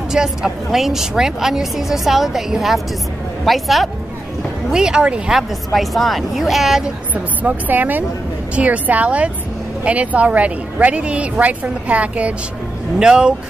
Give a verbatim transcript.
just a plain shrimp on your Caesar salad that you have to spice up, we already have the spice on. You add some smoked salmon to your salads, and it's all ready. Ready to eat right from the package. No